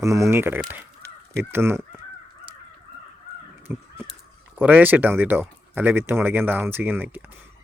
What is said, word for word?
ഒന്ന് മുങ്ങിക്കിടക്കട്ടെ. വിത്തൊന്ന് കുറേശ്ശെ ഇട്ടാൽ മതി കേട്ടോ, അല്ലെ വിത്ത് മുളയ്ക്കാൻ താമസിക്കുന്നൊക്കെ.